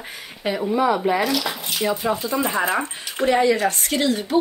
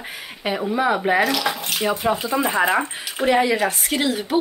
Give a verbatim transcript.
och möbler. Jag har pratat om det här och det är ju det där skrivbordet